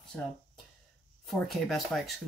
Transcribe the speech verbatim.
So, four K Best Buy exclusive.